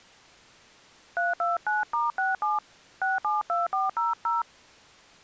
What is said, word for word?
(no speech)